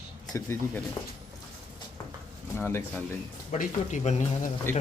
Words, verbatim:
ਸਿੱਧੀ ਜੀ ਕਰੇ ਨਾਲ ਦੇਖ ਸਕਦੇ ਜੀ। ਬੜੀ ਝੋਟੀ ਬੰਨੀ ਹੈ।